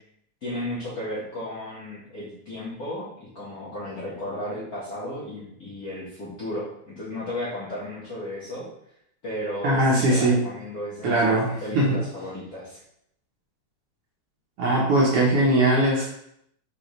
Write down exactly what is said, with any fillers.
tiene mucho que ver con el tiempo y como con el recordar el pasado y, y el futuro. Entonces no te voy a contar mucho de eso, pero Ajá, sí sí, te la sí, recomiendo, es de mis claro. películas favoritas. Ah, pues qué geniales.